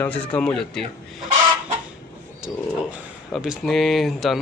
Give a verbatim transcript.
Chances कम हो जाती है। तो अब इसने दाना